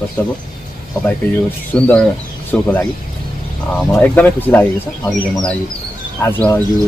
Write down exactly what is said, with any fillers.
first of all तपाईँको यो सुन्दर सोको लागि मलाई एकदमै खुसी लागेको छ हजुरले मलाई आज यो